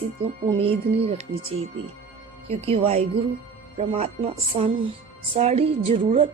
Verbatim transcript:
ਤੋਂ ਉਮੀਦ ਨਹੀਂ ਰੱਖਣੀ ਚਾਹੀਦੀ, ਕਿਉਂਕਿ ਵਾਹਿਗੁਰੂ परमात्मा सानू साड़ी जरूरत